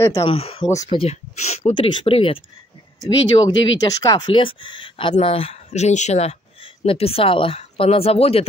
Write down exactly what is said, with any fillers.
этом, господи, Утриш, привет. Видео, где Витя шкаф лез, одна женщина написала, по на заводе